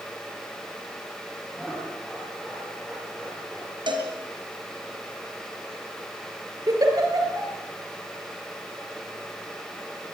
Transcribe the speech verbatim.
(no speech)